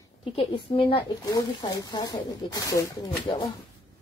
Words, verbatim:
ठीक है। इसमें ना एक और भी साइज था, देखो कोई तो नहीं हो गया,